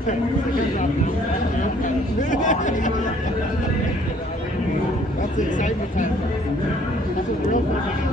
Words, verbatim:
That's the excitement time. That's what real fun is.